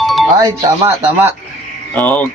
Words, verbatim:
Ay, tama, tama. Oo.